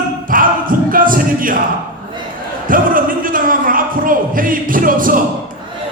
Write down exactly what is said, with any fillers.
반국가 세력이야. 더불어민주당하고는 앞으로 회의 필요 없어.